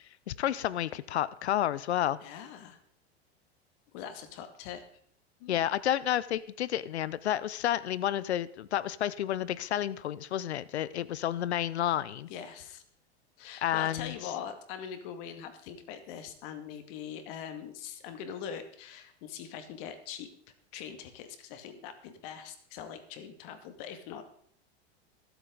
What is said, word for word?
It's probably somewhere you could park the car as well. Yeah. Well, that's a top tip. Yeah, I don't know if they did it in the end, but that was certainly one of the, that was supposed to be one of the big selling points, wasn't it? That it was on the main line. Yes. And well, I'll tell you what, I'm going to go away and have a think about this, and maybe um, I'm going to look and see if I can get cheap train tickets, because I think that'd be the best, because I like train travel. But if not,